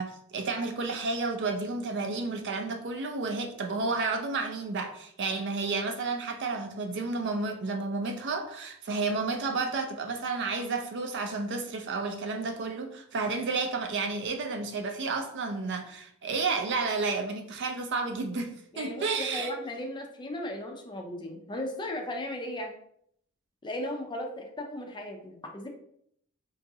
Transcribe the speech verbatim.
تعمل كل حاجة وتوديهم تمارين والكلام ده كله، وهي طب هو هيقعدوا مع مين بقى؟ يعني ما هي مثلا حتى لو هتوديهم لمام- لمامتها، فهي مامتها برضه هتبقى مثلا عايزة فلوس عشان تصرف او الكلام ده كله، فهتنزل هي كمان. يعني ايه ده ده مش هيبقى فيه اصلا ايه؟ لا لا لا يا بني، تخيل ده صعب جدا. يعني بصي، هو احنا نمنا صحينا ما لقيناهمش موجودين، هنستغرب، هنعمل ايه يعني؟ لقيناهم خلاص اختفوا من حياتنا ازاي؟